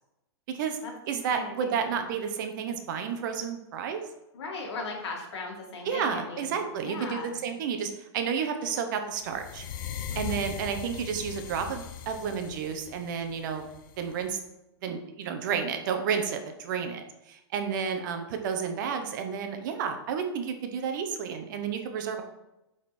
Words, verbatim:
Because That's is that yeah. would that not be the same thing as buying frozen fries? Yeah, exactly, you could do the same thing, you just I know you have to soak out the starch, and then and I think you just use a drop of of lemon juice, and then, you know, then rinse then, you know, drain it, don't rinse it, but drain it, and then, um, put those in bags, and then, yeah, I would think you could do that easily, and and then you could reserve